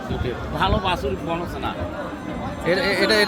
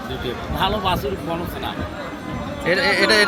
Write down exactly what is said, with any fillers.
ভালো বাছুর বনছ না এটা এটা